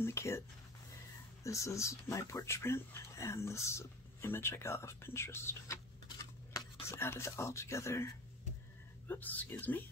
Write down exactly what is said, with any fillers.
in the kit. This is my porch print, and this image I got off Pinterest. So added it all together. Whoops, excuse me.